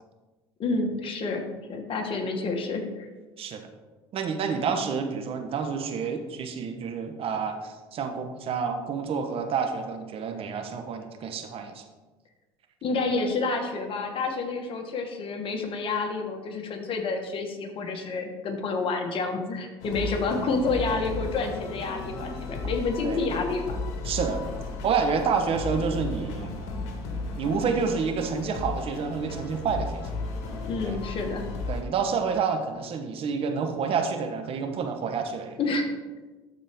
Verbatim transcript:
嗯，是是，大学里面确实。是的。那你那你当时，比如说你当时学学习，就是啊、像工像工作和大学的时候，你觉得哪个生活你更喜欢一些？应该也是大学吧。大学那个时候确实没什么压力了，就是纯粹的学习或者是跟朋友玩这样子，也没什么工作压力或者赚钱的压力吧，基本没什么经济压力吧。是的，我感觉大学的时候就是你，你无非就是一个成绩好的学生和一个成绩坏的学生。对嗯，是的。对，你到社会上了，可能是你是一个能活下去的人和一个不能活下去的人。